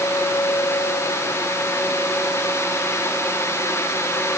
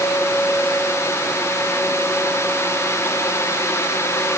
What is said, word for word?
(no speech)